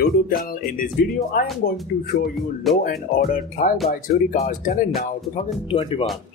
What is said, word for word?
YouTube channel. In this video, I am going to show you Law and Order Trial by Jury Cast Tenet Now twenty twenty-one.